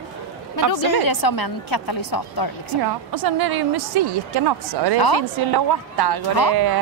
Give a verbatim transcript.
Men då Absolut. blir det som en katalysator. Liksom. Ja. Och sen är det ju musiken också. Det ja. finns ju låtar och ja. det